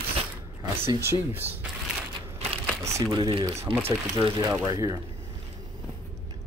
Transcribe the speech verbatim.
I see Chiefs. Let's see what it is. I'm gonna take the jersey out right here.